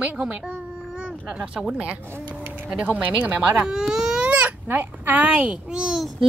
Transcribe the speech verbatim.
Miếng hôn mẹ. Sao quýnh mẹ? Để hôn mẹ miếng rồi mẹ mở ra. Nói ai?